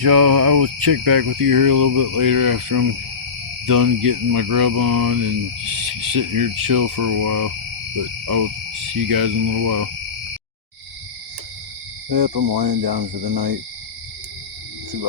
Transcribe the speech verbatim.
Y'all, I will check back with you here a little bit later after I'm done getting my grub on and just sitting here to chill for a while. But I'll see you guys in a little while. Yep, I'm lying down for the night.